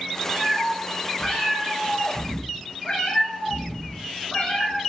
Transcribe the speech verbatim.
(no speech)